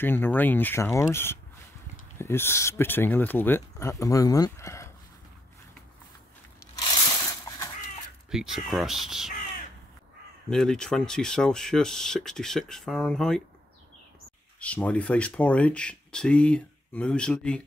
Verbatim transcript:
during the rain showers. It is spitting a little bit at the moment. Pizza crusts. Nearly twenty Celsius, sixty-six Fahrenheit. Smiley face porridge, tea, muesli,